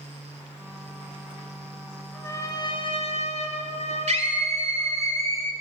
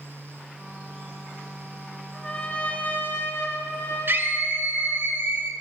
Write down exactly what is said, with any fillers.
(no speech)